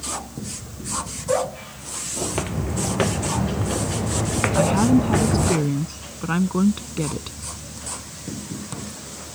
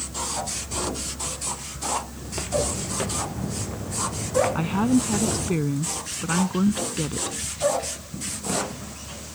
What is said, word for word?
I haven't had experience, but I'm going to get it.